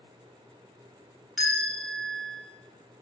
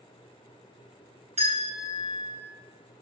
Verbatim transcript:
(no speech)